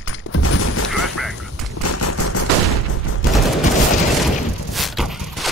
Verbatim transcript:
Flashbang.